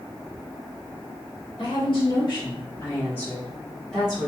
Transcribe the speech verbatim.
I haven't a notion, I answered. That's what